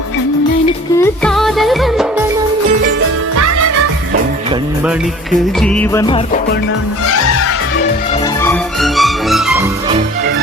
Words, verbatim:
கண்ணனுக்கு காதல் வந்தனம், என் கண்மணிக்கு ஜீவன் அர்ப்பணம்.